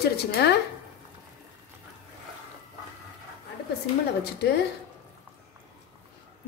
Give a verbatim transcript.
வச்சிருச்சுங்க. அடுப்பை சிம்மில் வச்சுட்டு